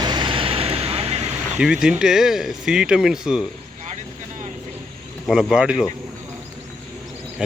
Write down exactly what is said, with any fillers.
ఇవి తింటే C vitamins మన బాడీలో